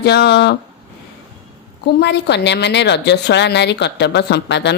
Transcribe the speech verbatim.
କୁମାରୀ କନ୍ୟାମାନେ ରଜସ୍ୱଳା ନାରୀ କର୍ତ୍ତବ୍ୟ ସମ୍ପାଦନ